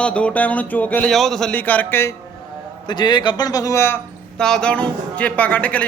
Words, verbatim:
ਦੋ ਟਾਈਮ ਉਹਨੂੰ ਚੋ ਕੇ ਲਿਜਾਓ ਤਸੱਲੀ ਕਰਕੇ, ਤੇ ਜੇ ਗੱਭਣ ਪਸ਼ੂ ਆ ਤਾਂ ਆਪਦਾ ਉਹਨੂੰ ਚੇਪਾ ਕੱਢ ਕੇ